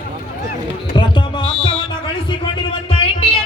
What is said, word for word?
ಪ್ರಥಮ ಅಂಕವನ್ನು ಗಳಿಸಿಕೊಂಡಿರುವಂತಹ ಇಂಡಿಯಾ